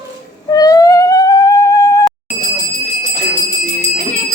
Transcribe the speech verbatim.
(no speech)